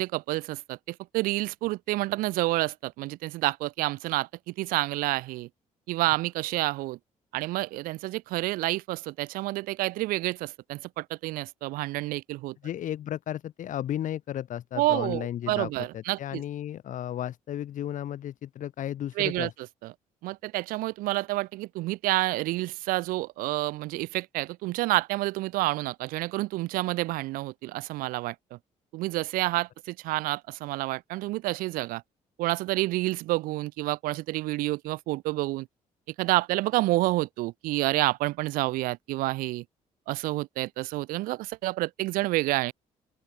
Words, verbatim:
जे कपल्स असतात ते फक्त रील्सपुरते म्हणतात ना जवळ असतात. म्हणजे त्यांचं दाखवतात, की आमचं नातं किती चांगलं आहे किंवा आम्ही कसे आहोत आणि मग त्यांचं जे खरे लाईफ असतं त्याच्यामध्ये ते काहीतरी वेगळेच असतात. त्यांचं पटतही नसतं, भांडण देखील होतात. म्हणजे एक प्रकारचं ते अभिनय करत हो, असतात हो. ऑनलाईन जे बरोबर. दाखवतात ते नक्कीच. आणि अ, वास्तविक जीवनामध्ये चित्र काही दुसरंच वेगळंच असतं. असतं. मग ते त्याच्यामुळे तुम्हाला तर वाटतं, की तुम्ही त्या रील्सचा जो अ, म्हणजे इफेक्ट आहे, तो तुमच्या नात्यामध्ये तुम्ही तो आणू नका. जेणेकरून तुमच्यामध्ये भांडणं होतील, असं मला वाटतं. तुम्ही जसे आहात तसे छान आहात, असं मला वाटतं आणि तुम्ही तसे जगा. कोणाचा तरी रील्स बघून किंवा कोणाचे तरी व्हिडिओ किंवा फोटो बघून एखादा आपल्याला बघा मोह होतो, की अरे आपण पण जाऊयात किंवा हे असं होतंय, तसं होतंय. कारण का कसं आहे, प्रत्येक जण वेगळा आहे.